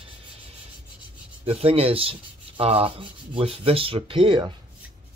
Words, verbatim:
the thing is, uh, with this repair,